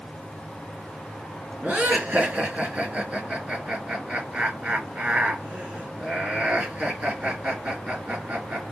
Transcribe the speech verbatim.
(no speech)